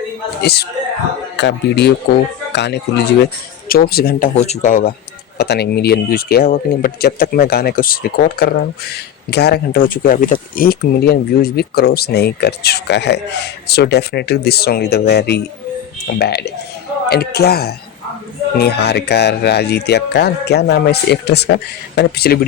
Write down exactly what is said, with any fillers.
इसका वीडियो को गाने को लीजिए चौबीस घंटा हो चुका होगा, पता नहीं मिलियन व्यूज़ गया होगा कि नहीं, बट जब तक मैं गाने को रिकॉर्ड कर रहा हूँ ग्यारह घंटे हो चुके हैं, अभी तक एक मिलियन व्यूज़ भी क्रॉस नहीं कर चुका है। So definitely this song is very bad. And क्या निहारिका राजितिया का क्या नाम है इस एक्ट्रेस का, मैंने पिछले